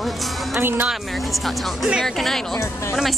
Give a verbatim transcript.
I mean, not America's Got Talent. American Idol. American Idol. What am I